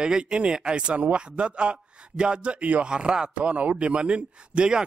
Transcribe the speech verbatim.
in aysan wax dad ah gaajo iyo haraad toona u dhimanin deegaan